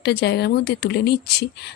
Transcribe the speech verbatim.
একটা জায়গার মধ্যে তুলে নিচ্ছি